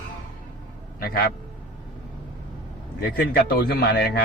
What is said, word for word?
นะครับเดี๋ยวขึ้นการ์ตูนขึ้นมาเลยนะครับ